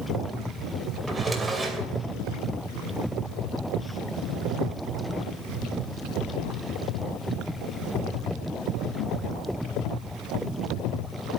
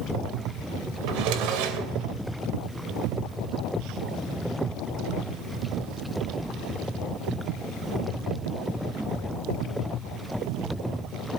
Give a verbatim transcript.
(no speech)